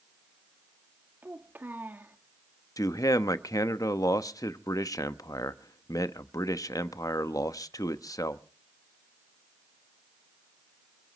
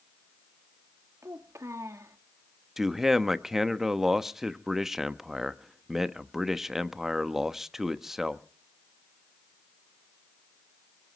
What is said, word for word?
To him, a Canada lost to the British Empire meant a British Empire lost to itself.